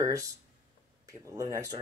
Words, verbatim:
People living next door